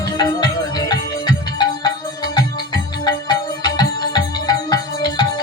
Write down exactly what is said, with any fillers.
(no speech)